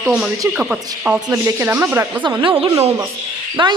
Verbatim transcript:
olmadığı için kapatır. Altına bir lekelenme bırakmaz ama ne olur ne olmaz. Ben